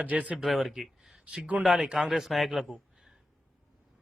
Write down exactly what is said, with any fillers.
జేసీ driver కి సిగ్గుండాలి కాంగ్రెస్ నాయకులకు.